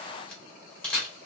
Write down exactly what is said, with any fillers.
(no speech)